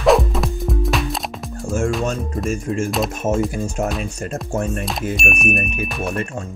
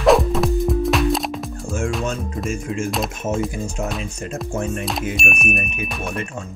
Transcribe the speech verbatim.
Hello everyone, today's video is about how you can install and set up Coin ninety-eight or C ninety-eight wallet on